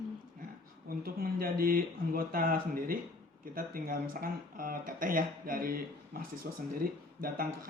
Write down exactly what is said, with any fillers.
Nah, untuk menjadi anggota sendiri kita tinggal misalkan uh, teteh ya dari mahasiswa sendiri datang ke